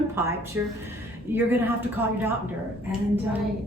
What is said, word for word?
pipes, you're you're going to have to call your doctor. And um, right.